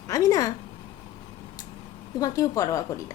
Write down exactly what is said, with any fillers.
আমি না তোমাকেও পরোয়া করি না।